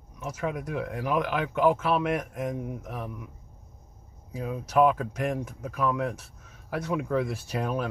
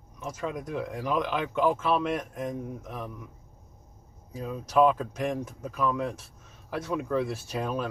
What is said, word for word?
I'll try to do it, and I'll I'll comment and um, you know, talk and pin the comments. I just want to grow this channel, and